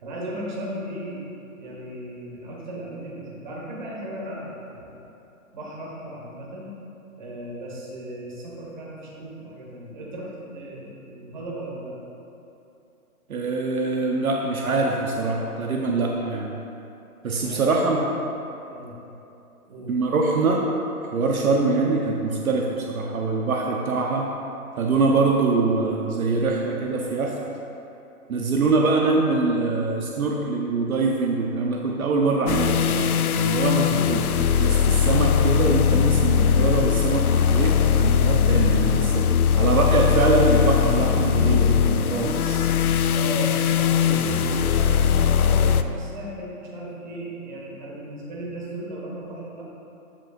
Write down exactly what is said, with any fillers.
أنا عايز أقول لك صاحبي دي، يعني من أكتر الأماكن اللي بحبها. أنا بحب أي حاجة بحر أحمر عامة. آه، بس آه، السفر فعلا في الشتاء بتبقى حاجة تانية. أنت رحت ال- الهضبة ولا لأ؟ أه لا، مش عارف بصراحة، تقريبا لا يعني. بس أنا عايز أقول لك. بصراحة آه قول. لما رحنا حوار شرم يعني كانت مختلفة بصراحة، والبحر بتاعها خدونا برضو آه، زي رحلة كده في يخت، نزلونا بقى نعمل آه، سنوركلينج ودايفنج والكلام ده. كنت أول مرة أعمله بصراحة، اللي هو إنك تبقى وسط السمك كده وأنت ماسك النضارة والسمك حواليك، كان حوار تاني يعني. بس على رأيك فعلا البحر ده خالص. اه اه، البحر الساحل مش عارف ايه، يعني انا بالنسبه لي الناس دول لو راحوا البحر